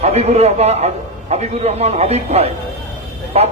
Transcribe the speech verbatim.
হাবিবুর রহমান হাবিবুর রহমান হাবিব ভাই